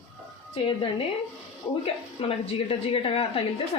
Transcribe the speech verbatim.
చేయొద్దండి. ఊరికే మనకు జిగట జిగటగా తగిలితే